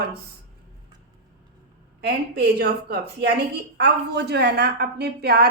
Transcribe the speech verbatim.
and page of cups, यानी कि अब वो जो है ना अपने प्यार